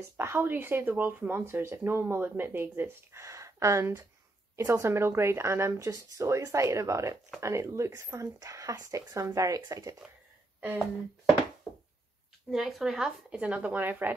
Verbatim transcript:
But how do you save the world from monsters if no one will admit they exist? And it's also middle grade, and I'm just so excited about it, and it looks fantastic, so I'm very excited. Um, the next one I have is another one I've read.